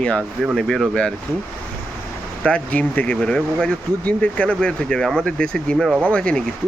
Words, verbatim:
আসবে, মানে বেরোবে আর কি, তার জিম থেকে বেরোবে। বোকা যে তোর জিম থেকে কেন বেরোতে যাবে? আমাদের দেশে জিমের অভাব আছে নাকি?